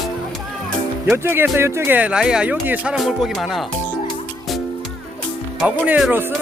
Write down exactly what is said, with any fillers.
이쪽에 있어, 이쪽에. 라이야, 여기 사람 물고기 많아. 바구니로 쓸어